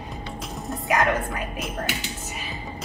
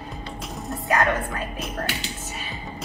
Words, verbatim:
Moscato is my favorite.